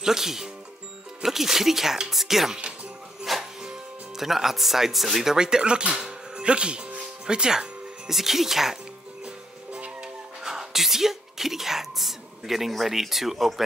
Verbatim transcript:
Looky. Looky, kitty cats. Get them. They're not outside, silly. They're right there. Looky. Looky. Right there. There's a kitty cat. Do you see it? Kitty cats. We're getting ready to open